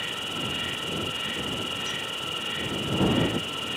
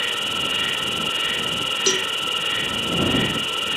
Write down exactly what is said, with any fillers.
(no speech)